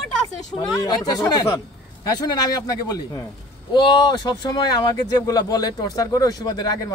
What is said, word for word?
আছে শুনুন আচ্ছা শুনেন হ্যাঁ শুনেন আমি আপনাকে বলি ও সব সময় আমাকে যেগুলা বলে টর্চার করে ওই সুবাদের আগের